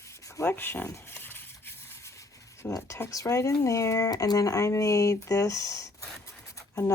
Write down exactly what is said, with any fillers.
collection. So that tucks right in there. And then I made this